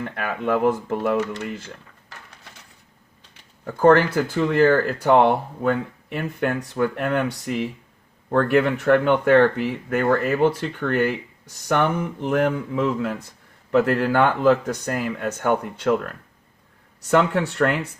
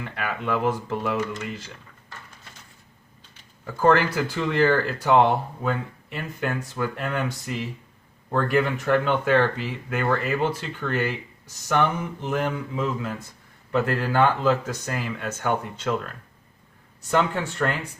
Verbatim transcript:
at levels below the lesion. According to Tullier et al., when infants with M M C were given treadmill therapy, they were able to create some limb movements, but they did not look the same as healthy children. Some constraints